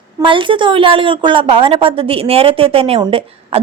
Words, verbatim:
മത്സ്യത്തൊഴിലാളികൾക്കുള്ള ഭവന പദ്ധതി നേരത്തെ തന്നെ ഉണ്ട്.